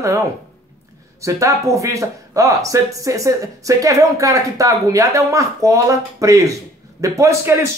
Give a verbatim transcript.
Não. Você tá por vista... Ó, você quer ver um cara que tá agoniado, é o Marcola preso. Depois que ele